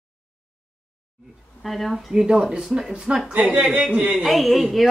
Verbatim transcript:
I don't. You don't. It's not. It's not cold. Hey, hey, you.